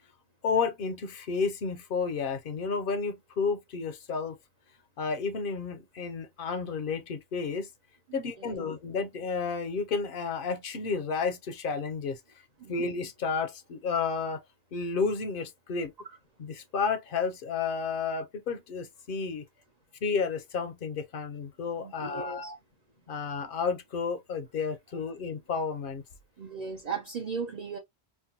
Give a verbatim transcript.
or into facing phobias. And you know, when you prove to yourself, uh, even in in unrelated ways, that you can that uh, you can uh, actually rise to challenges, feel starts uh, losing its grip. This part helps uh, people to see fear as something they can grow uh, Yes. uh, outgrow uh, their through empowerments. Yes, absolutely.